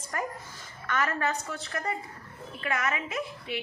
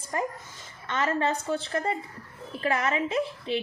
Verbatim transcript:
By are అని రాసుకోవచ్చు కదా. ఇక్కడ ఆర్ అంటే